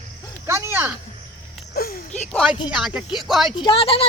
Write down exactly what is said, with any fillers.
कनिया की कहै छी आके की कहै छी